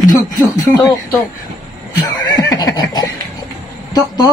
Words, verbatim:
Tuk tuk tuk tuk tuk tuk.